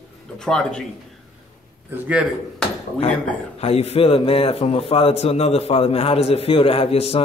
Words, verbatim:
The prodigy. Let's get it. We how, in there. How you feeling, man? From a father to another father, man. How does it feel to have your son